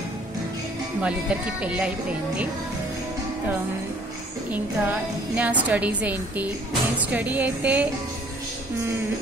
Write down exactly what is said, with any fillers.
వాళ్ళిద్దరికి పెళ్ళి అయిపోయింది. ఇంకా నా స్టడీస్ ఏంటి, నేను స్టడీ అయితే